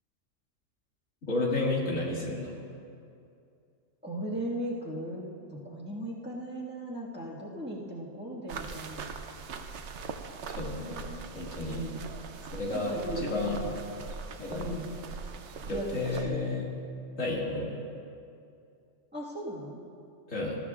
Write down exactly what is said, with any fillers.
ゴールデンウィーク何すんの？ゴールデンウィークどこにも行かないな。なんか、どこに行っても混んでるじゃん。そうだね。本当に。うん。それが特一番、に、あれだね。うん。予いや、定ないよね。あ、そうなの？うん。